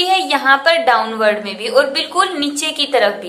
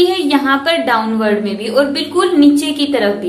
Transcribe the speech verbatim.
है यहाँ पर डाउनवर्ड में भी और बिल्कुल नीचे की तरफ भी।